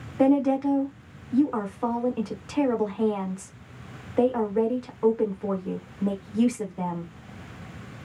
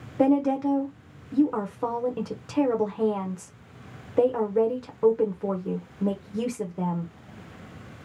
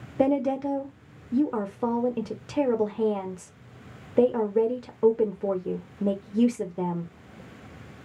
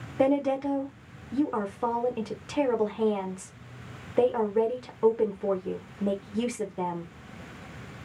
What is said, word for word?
Benedetto, you are fallen into terrible hands. They are ready to open for you. Make use of them.